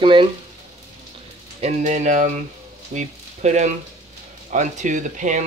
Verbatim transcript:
them in, and then um, we put them onto the pan